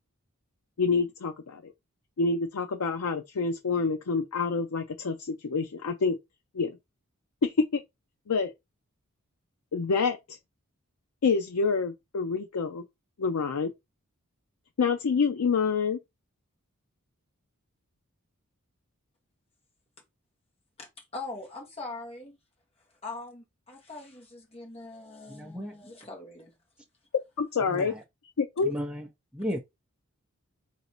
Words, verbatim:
you need to talk about it. You need to talk about how to transform and come out of like a tough situation. I think, yeah. But that is your Rico, LaRon. Now to you, Iman. Oh, I'm sorry. Um, I thought he was just getting a... No, what? Which color reader? I'm sorry. You mind? Yeah.